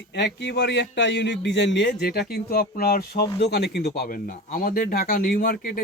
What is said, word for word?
একেবারে একটা unique design নিয়ে, যেটা কিন্তু আপনার সব দোকানে কিন্তু পাবেন না। আমাদের ঢাকা নিউ মার্কেটে